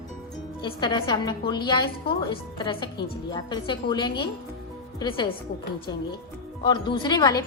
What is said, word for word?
इस तरह से हमने खोल लिया, इसको इस तरह से खींच लिया, फिर से खोलेंगे, फिर से इसको खींचेंगे और दूसरे वाले